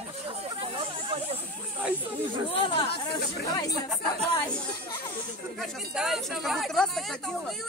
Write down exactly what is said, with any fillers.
Давай, вставай. Как будто раз так хотела.